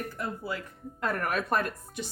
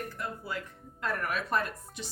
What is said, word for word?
of like, I don't know, I applied it just